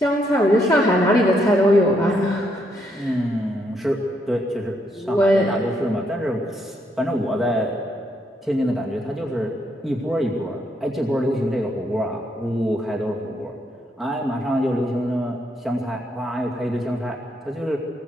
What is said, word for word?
湘菜，我觉得上海哪里的菜都有吧。嗯，是对，确实上海是大我都市嘛，但是反正我在天津的感觉，它就是一波儿一波儿，哎，这波儿流行这个火锅啊，呜开都是火锅，哎，马上又流行什么湘菜，哇，又开一堆湘菜，它就是